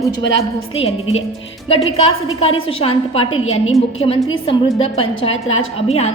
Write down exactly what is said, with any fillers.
उज्ज्वला भोसले यांनी दिले। गट विकास अधिकारी सुशांत पाटील यांनी मुख्यमंत्री समृद्ध पंचायत राज अभियान